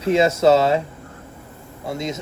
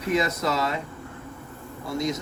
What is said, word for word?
P S I on these